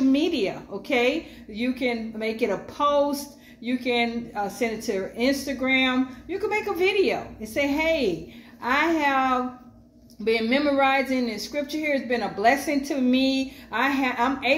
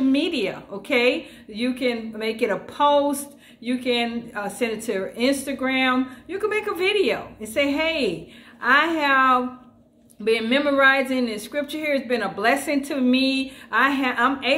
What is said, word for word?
media, okay? You can make it a post. You can uh, send it to Instagram. You can make a video and say, hey, I have been memorizing this scripture here. It's been a blessing to me. I have, I'm able